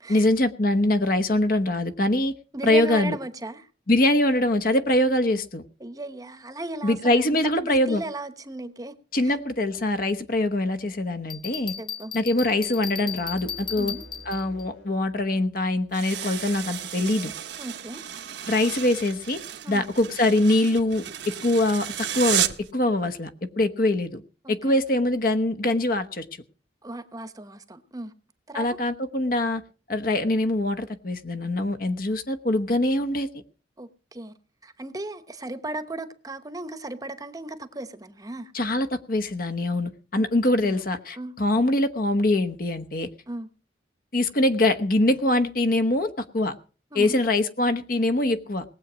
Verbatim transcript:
నిజం చెప్తున్నా అండి. నాకు రైస్ వండడం రాదు. కానీ బిర్యానీ ప్రయోగాలు. వండడం వచ్చా? బిర్యానీ వండడం వచ్చు. అదే ప్రయోగాలు చేస్తూ. అయ్యయ్య! అలా ఎలా బి అసలు రైస్ అంత మీద కూడా పెద్ద ప్రయోగం. స్కిల్ ఎలా వచ్చింది నీకి? చిన్నప్పుడు తెలుసా రైస్ ప్రయోగం ఎలా చేసేదాన్నంటే, చెప్పు. నాకేమో రైస్ వండడం రాదు. నాకు హుహు. ఆహ్, వా వాటర్ ఇంత, ఇంత అనేది కొలతలు నాకంత తెలీదు. ఓకే. రైస్ వేసేసి ద హ్మ్. ఒక్కొక్కసారి నీళ్ళు ఎక్కువ, తక్కువ అవ్వడం. ఎక్కువ అవ్వవసల. ఎప్పుడు ఎక్కువేయలేదు. ఓకే. ఎక్కువేస్తే ఏముంది గం గంజి వార్చొచ్చు. వా వాస్తవం. వాస్తవం. హ్మ్. అలా తర్వాత? కాకోకుండా రై నేనేమో వాటర్ తక్కువేసేదాన్ని. అన్నం ఎంత చూసినా పొలుగ్గానే ఉండేది. ఓకే. అంటే సరిపడా కూడా కాకుండా ఇంకా సరిపడా కంటే ఇంకా తక్కువేసేదానివా? చాలా తక్కువేసేదాన్ని. అవును. అన్న ఇంకొకటి తెలుసా? హ్మ్. కామెడీలో కామెడీ ఏంటి అంటే, హ్మ్. తీసుకునే గ గిన్నె క్వాంటిటీనేమో తక్కువ. హుహు. ఏసిన రైస్ క్వాంటిటీనేమో ఎక్కువ.